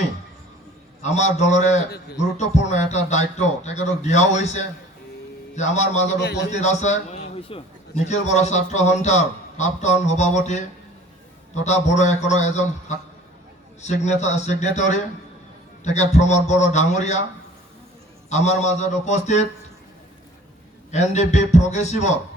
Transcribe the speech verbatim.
আমাৰ দলৰে গুৰুত্বপূৰ্ণ এটা দায়িত্ব তেখেতক দিয়াও হৈছে যে আমাৰ মাজত উপস্থিত আছে নিখিল বৰা ছাত্ৰ সন্থাৰ প্ৰাক্তন সভাপতি তথা বড়ো একনৰ এজন সিগনেটৰী তেখেত প্ৰমোদ বড়ো ডাঙৰীয়া। আমাৰ মাজত উপস্থিত এন ডি পি প্ৰগ্ৰেছিভৰ